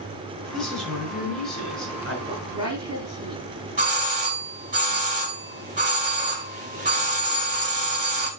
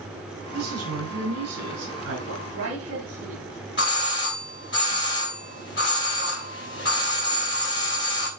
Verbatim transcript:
This is one of your nieces, I thought. Right here, Steve.